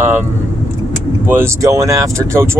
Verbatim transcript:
um, was going after Coach